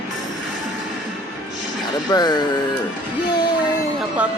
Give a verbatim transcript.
Got a bird. Yay! A puppy.